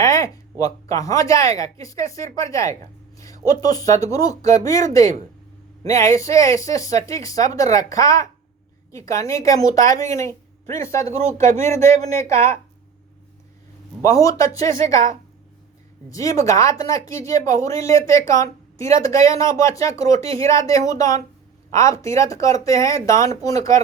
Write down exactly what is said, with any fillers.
है वह कहाँ जाएगा, किसके सिर पर जाएगा? वो तो सदगुरु कबीर देव ने ऐसे ऐसे सटीक शब्द रखा कि कहने के मुताबिक नहीं। फिर सदगुरु कबीर देव ने कहा, बहुत अच्छे से कहा, जीव घात न कीजिए बहुरी लेते कौन, तीरथ गए न बचा रोटी हीरा देहूं दान। आप तीरथ करते हैं, दान पुण्य कर